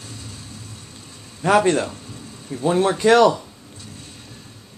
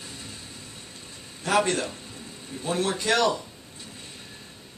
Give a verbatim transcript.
I'm happy though. We have one more kill.